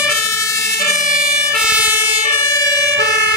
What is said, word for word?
(no speech)